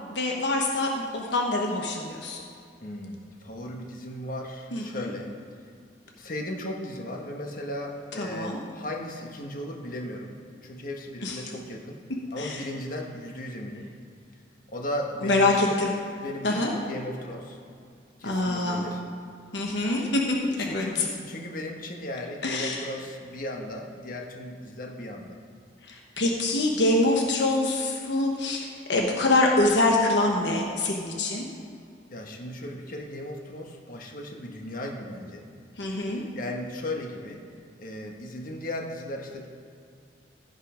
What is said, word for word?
ve varsa ondan neden hoşlanıyorsun? Hmm, favori bir dizim var. Hı. Şöyle. Sevdiğim çok dizi var ve mesela tamam. e, hangisi ikinci olur bilemiyorum. Çünkü hepsi birbirine çok yakın. Ama birinciden yüzde yüz eminim. O da benim, merak ettim. Benim Game of Thrones. Kesinlikle. Evet. Çünkü benim için yani Game of Thrones bir yanda, diğer tüm diziler bir yanda. Peki Game of Thrones'u e, bu kadar özel kılan ne senin için? Ya şimdi şöyle bir kere Game of Thrones başlı başına bir dünya gibi bence. Hı hı. Yani şöyle gibi, e, izlediğim diğer diziler işte